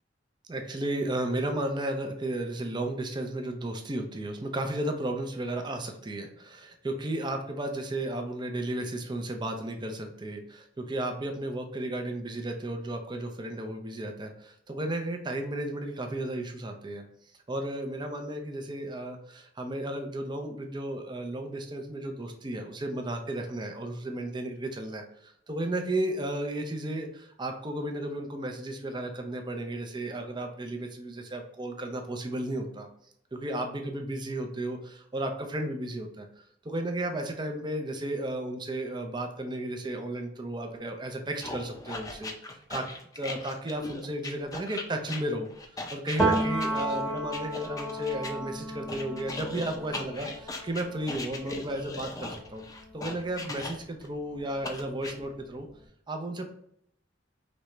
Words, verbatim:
Actually अ, मेरा मानना है ना कि जैसे लॉन्ग डिस्टेंस में जो दोस्ती होती है, उसमें काफ़ी ज़्यादा प्रॉब्लम्स वगैरह आ सकती है। क्योंकि आपके पास जैसे आप उन्हें डेली बेसिस पे उनसे बात नहीं कर सकते, क्योंकि आप भी अपने वर्क के रिगार्डिंग बिज़ी रहते हो और जो आपका जो फ्रेंड है, वो भी बिज़ी रहता है। तो कहीं न कहीं टाइम मैनेजमेंट के काफ़ी ज़्यादा इश्यूज़ आते हैं। और अ, मेरा मानना है कि जैसे अ, हमें अगर जो लॉन्ग जो अ, लॉन्ग डिस्टेंस में जो दोस्ती है, उसे बना के रखना है और उसे मेंटेन करके चलना है। तो कहीं न कहीं अ, ये चीज़ें आपको कभी ना कभी उनको मैसेजेस वगैरह करने पड़ेंगे। जैसे अगर आप डेली बेसिस पे जैसे आप कॉल करना पॉसिबल नहीं होता, क्योंकि आप भी कभी बिज़ी होते हो और आपका फ्रेंड भी बिज़ी होता है। तो कहीं न कहीं आप ऐसे टाइम पे जैसे अ, उनसे अ, बात करने की जैसे ऑनलाइन थ्रू आप या एज़ अ टेक्स्ट कर सकते हो उनसे, ता त ताकि आप उनसे जिसे कहते हैं ना कि एक टच में रहो। और कहीं न कहीं अ, मेरा मानना है कि अगर आप उनसे एज़ अ मैसेज करते रहोगे या जब भी आपको ऐसा लगा कि मैं फ्री हूँ और मैं उनको एज़ अ बात कर सकता हूँ, तो कहीं न कहीं आप मैसेज के थ्रू या एज़ अ वॉइस नोट के थ्रू आप उनसे